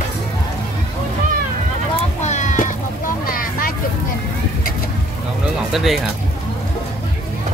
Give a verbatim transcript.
Một lon mà một lon là ba mươi nghìn. Ngon nữa, ngọt tính riêng hả?